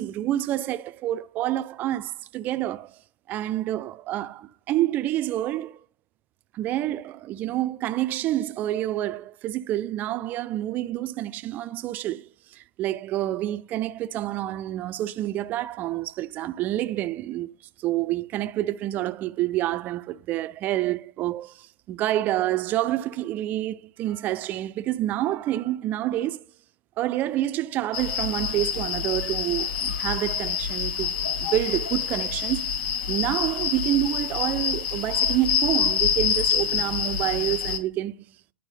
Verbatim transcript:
rules were set for all of us together. And uh, uh, in today's world, where uh, you know connections earlier were physical, now we are moving those connection on social. Like uh, we connect with someone on uh, social media platforms, for example LinkedIn. So we connect with different sort of people, we ask them for their help or guide us. Geographically things has changed, because now thing nowadays, earlier we used to travel from one place to another to have that connection, to build good connections. Now we can do it all by sitting at home. We can just open our mobiles and we can